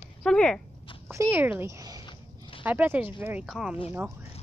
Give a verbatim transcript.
From here, clearly. I bet it's very calm, you know.